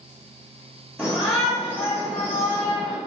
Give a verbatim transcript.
(no speech)